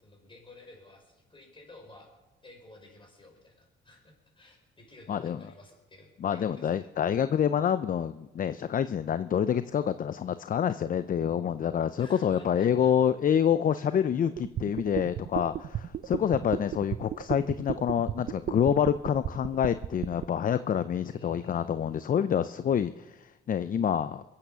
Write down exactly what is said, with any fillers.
その言語レベルは低いけど、まあ、英語はできますよみたいな。できるまあでも、まあでも大、大学で学ぶのね、社会人で何どれだけ使うかってのはそんな使わないですよねって思うんで、だからそれこそやっぱり英語、英語をこう喋る勇気っていう意味でとか、それこそやっぱりね、そういう国際的なこの、なんていうか、グローバル化の考えっていうのはやっぱ早くから身につけた方がいいかなと思うんで、そういう意味ではすごいね、今、